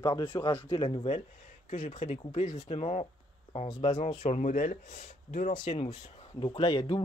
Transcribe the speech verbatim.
Par-dessus, rajouter la nouvelle que j'ai prédécoupée justement en se basant sur le modèle de l'ancienne mousse. Donc là, il y a double